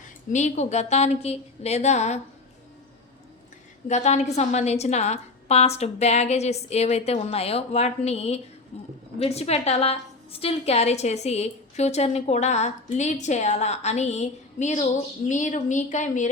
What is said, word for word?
మీకు గతానికి లేదా గతానికి సంబంధించిన పాస్ట్ బ్యాగేజెస్ ఏవైతే ఉన్నాయో వాటిని విడిచిపెట్టాలా, స్టిల్ క్యారీ చేసి ఫ్యూచర్ని కూడా లీడ్ చేయాలా అని మీరు మీరు మీకై మీరే